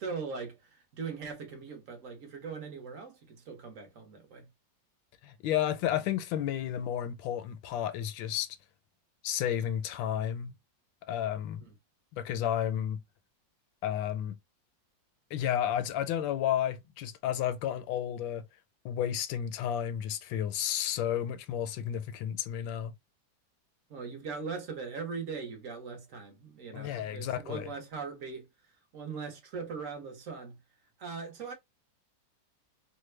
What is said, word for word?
still like doing half the commute, but like if you're going anywhere else, you can still come back home that way. Yeah, I, th I think for me, the more important part is just saving time. Um, Mhm. because I'm, um, yeah, I, I don't know why. Just as I've gotten older, wasting time just feels so much more significant to me now. Well, you've got less of it every day. You've got less time. You know, Yeah, it's one exactly. less heartbeat, one less trip around the sun. Uh, so I